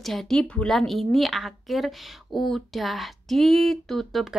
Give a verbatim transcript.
Jadi bulan ini akhir udah ditutup.